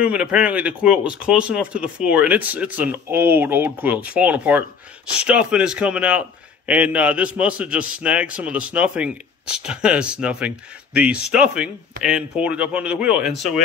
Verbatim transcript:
And apparently the quilt was close enough to the floor, and it's it's an old, old quilt. It's falling apart. Stuffing is coming out, and uh, this must have just snagged some of the snuffing, st snuffing, the stuffing, and pulled it up under the wheel. And so we